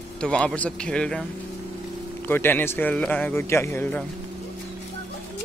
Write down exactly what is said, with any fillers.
तो वहाँ पर सब खेल रहे हैं, कोई टेनिस खेल रहा है, कोई क्या खेल रहा है।